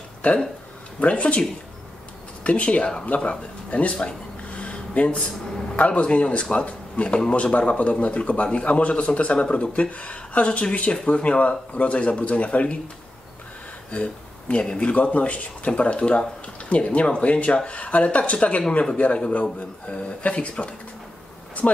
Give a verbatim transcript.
Ten wręcz przeciwnie. Tym się jaram, naprawdę. Ten jest fajny. Więc albo zmieniony skład, nie wiem, może barwa podobna, tylko barwnik, a może to są te same produkty, a rzeczywiście wpływ miała rodzaj zabrudzenia felgi, yy, nie wiem, wilgotność, temperatura, nie wiem, nie mam pojęcia, ale tak czy tak, jakbym miał wybierać, wybrałbym yy, F X Protect.